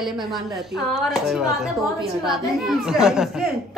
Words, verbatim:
पहले मेहमान रहती है। और अच्छी बात है, बहुत अच्छी बात है।